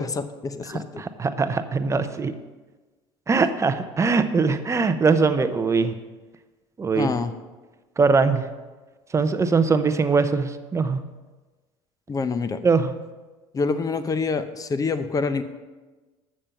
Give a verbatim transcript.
¿Es eso? No, sí. Los zombies, uy, uy, Ah, corran. Son, son zombies sin huesos. No, bueno, mira, no. yo lo primero que haría sería buscar, ani-